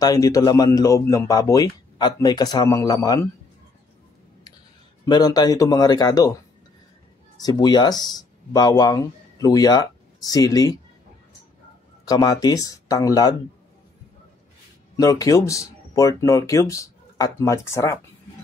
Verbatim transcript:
tayo dito laman loob ng baboy at may kasamang laman. Meron tayo dito mga rekado. Sibuyas, bawang, luya, sili, kamatis, tanglad, nor cubes, pork nor cubes, at magic sarap.